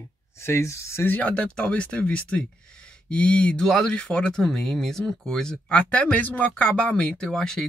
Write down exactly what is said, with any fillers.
Vocês, vocês já devem talvez ter visto aí. E do lado de fora também, mesma coisa. Até mesmo o acabamento eu achei